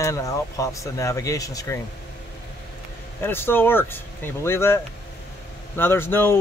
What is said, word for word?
and out pops the navigation screen. And it still works. Can you believe that? Now there's no